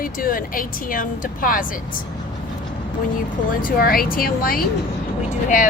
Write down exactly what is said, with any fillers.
We do an A T M deposit. When you pull into our A T M lane, we do have